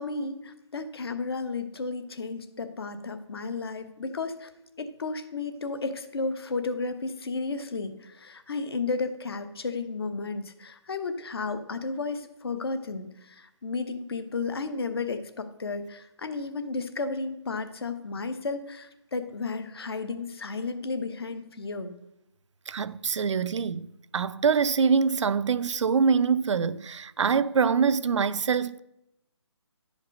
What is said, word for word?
me, the camera literally changed the path of my life because it pushed me to explore photography seriously. I ended up capturing moments I would have otherwise forgotten, meeting people I never expected, and even discovering parts of myself that were hiding silently behind fear. Absolutely. After receiving something so meaningful, I promised myself